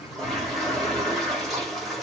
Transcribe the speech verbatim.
(no speech)